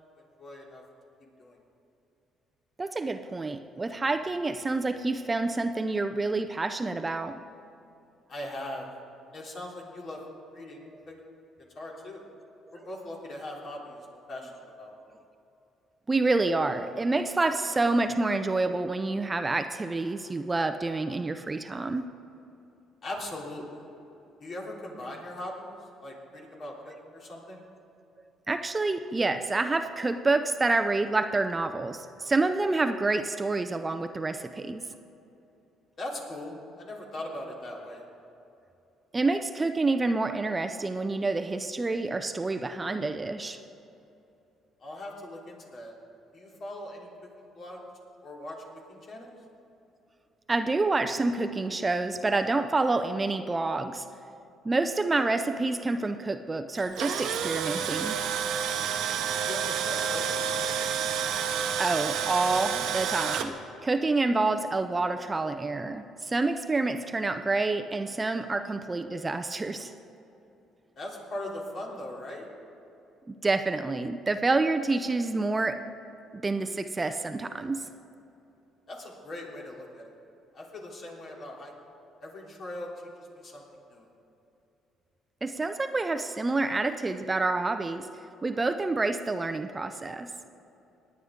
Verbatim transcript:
enjoy enough to keep doing it. That's a good point. With hiking, it sounds like you found something you're really passionate about. I have. And it sounds like you love reading and cooking and guitar too. We're both lucky to have hobbies we're passionate about. We really are. It makes life so much more enjoyable when you have activities you love doing in your free time. Absolutely. Do you ever combine your hobbies, like reading about cooking or something? Actually, yes, I have cookbooks that I read like they're novels. Some of them have great stories along with the recipes. That's cool. I never thought about it that way. It makes cooking even more interesting when you know the history or story behind a dish. I'll have to look into that. Do you follow any cooking blogs or watch cooking channels? I do watch some cooking shows, but I don't follow many blogs. Most of my recipes come from cookbooks or just experimenting. Do you ever try cooking? Oh, all the time. Cooking involves a lot of trial and error. Some experiments turn out great, and some are complete disasters. That's part of the fun, though, right? Definitely. The failure teaches more than the success sometimes. That's a great way to look at it. I feel the same way about hiking. Every trail teaches me something new. It sounds like we have similar attitudes about our hobbies. We both embrace the learning process.